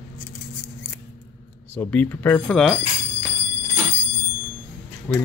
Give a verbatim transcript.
So be prepared for that.